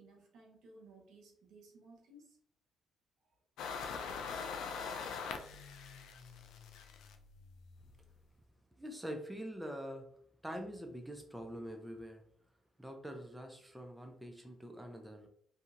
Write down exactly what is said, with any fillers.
enough time to notice these small things. Yes, I feel uh, time is the biggest problem everywhere. Doctors rush from one patient to another.